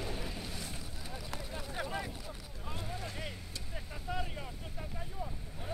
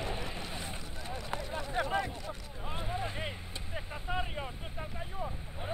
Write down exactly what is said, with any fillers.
Hei, tehtä tarjous, nyt älkää juoksu!